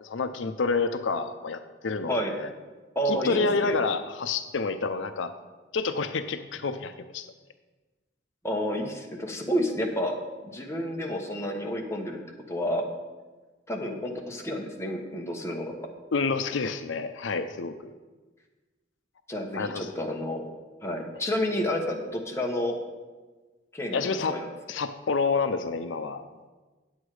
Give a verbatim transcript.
そんな筋トレとかもやってるのはい。で、筋ああ、いトレやりながいですね。ら走ってもいたのなんか、ちょっとこれ結構興味ありましたね。ああ、いいっすね。でもすごいですね。やっぱ、自分でもそんなに追い込んでるってことは、多分本当好きなんですね。うん運動するのが。運動好きですね。はい、すごく。じゃあぜありがひちょっとあとうございます。の、はい。ちなみに、あれですか、どちらのいや、県にお自分さ、住まいなんですか？札幌なんですよね、今は。